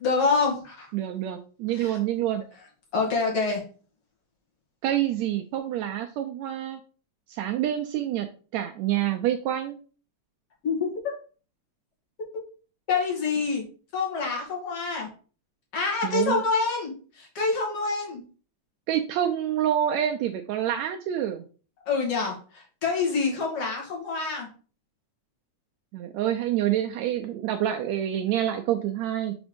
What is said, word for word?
Được không? Được được, nhích luôn nhích luôn. Ok ok. Cây gì không lá không hoa, sáng đêm sinh nhật cả nhà vây quanh. Cây gì không lá không hoa? À, cây thông Noel. Cây thông Noel. Cây thông Noel thì phải có lá chứ. Ừ nhở. Cây gì không lá không hoa? Trời ơi, hãy nhớ đến, hãy đọc lại, nghe lại câu thứ hai.